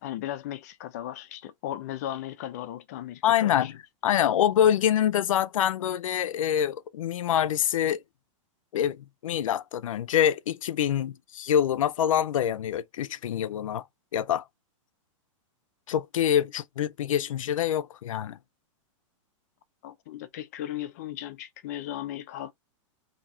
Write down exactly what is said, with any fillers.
Yani biraz Meksika'da var. İşte Mezoamerika'da var, Orta Amerika'da Aynen. var. Aynen. O bölgenin de zaten böyle e, mimarisi e, milattan önce iki bin yılına falan dayanıyor. üç bin yılına ya da. Çok çok büyük bir geçmişi de yok yani. O konuda pek yorum yapamayacağım çünkü Mezoamerika